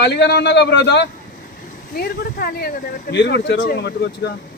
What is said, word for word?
ఖాళీగానే ఉన్నాగా బ్రదర్? మీరు కూడా ఖాళీయే కదా? మీరు కూడా చెరువు పట్టుకోవచ్చుగా.